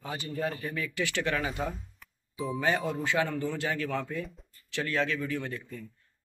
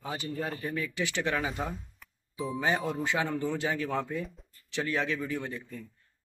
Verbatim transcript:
आज इंतजार थे, हमें एक टेस्ट कराना था, तो मैं और रुशान हम दोनों जाएंगे वहाँ पे। चलिए आगे वीडियो में देखते हैं।